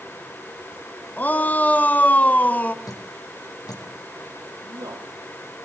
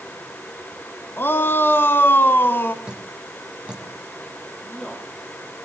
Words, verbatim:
Oh!